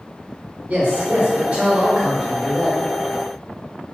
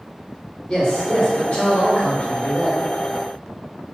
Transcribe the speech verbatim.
Yes, yes, but child all comes from that.